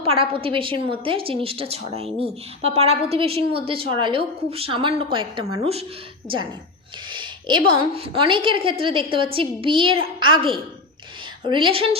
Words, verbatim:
পাড়া প্রতিবেশীর মধ্যে জিনিসটা ছড়ায়নি, বা পাড়া প্রতিবেশীর মধ্যে ছড়ালেও খুব সামান্য কয়েকটা মানুষ জানে। এবং অনেকের ক্ষেত্রে দেখতে পাচ্ছি বিয়ের আগে রিলেশনশিপ